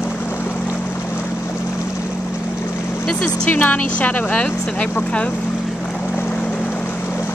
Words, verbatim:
This is two ninety Shadow Oaks in April Cove.